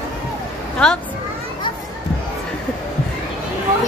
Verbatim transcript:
Oops.